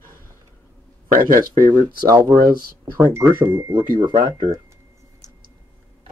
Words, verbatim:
Franchise favorites Alvarez, Trent Grisham, rookie refractor.